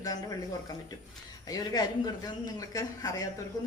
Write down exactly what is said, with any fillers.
ഇതാണ്ട് വെള്ളി കുറക്കാൻ പറ്റും. ഈ ഒരു കാര്യം വെറുതെ ഒന്നും നിങ്ങൾക്ക് അറിയാത്തവർക്കൊന്നും